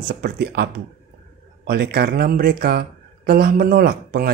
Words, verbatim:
seperti abu. Oleh karena mereka telah menolak pengajaran